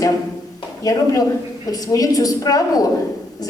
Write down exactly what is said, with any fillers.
Я роблю от свою цю справу